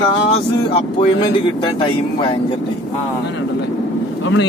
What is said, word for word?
Class appointment കിട്ടാൻ time ഭയങ്കര time.